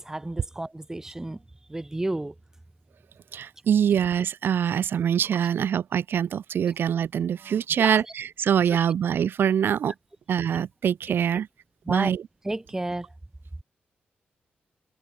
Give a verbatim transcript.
having this conversation with you. Yes, uh, as I mentioned, I hope I can talk to you again later in the future. So yeah, bye for now. Uh, take care. Bye. Bye. Take care.